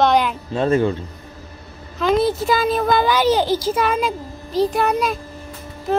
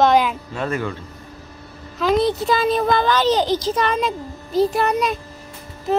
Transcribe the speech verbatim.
Ben. Nerede gördün? Hani iki tane yuva var ya, iki tane, bir tane